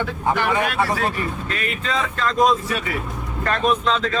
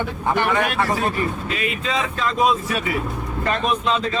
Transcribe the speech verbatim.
এইটার কাগজ কাগজ না দেখা